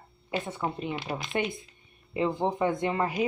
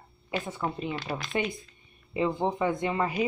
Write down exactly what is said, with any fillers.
essas comprinhas pra vocês, eu vou fazer uma